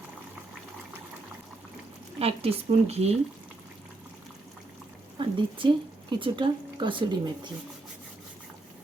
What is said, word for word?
এক টিস্পুন ঘি আর দিচ্ছি কিছুটা কসুরি মেথি।